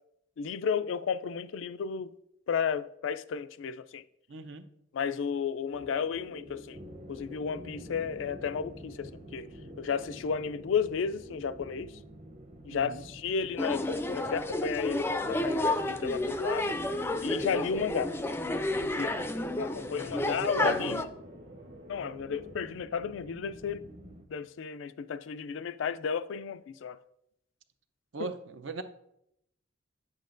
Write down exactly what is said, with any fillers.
Livro, eu, eu compro muito livro pra, pra estante mesmo, assim. Uhum. Mas o, o mangá eu leio muito, assim. Inclusive o One Piece é, é até maluquice, assim. Porque eu já assisti o anime duas vezes em japonês. Já assisti ele na comecei a acompanhar ele e já li o mangá. Foi o mangá, o anime. Não, eu já devo ter perdido metade da minha vida, deve ser, deve ser minha expectativa de vida, metade dela foi em One Piece, eu acho. Pô, verdade.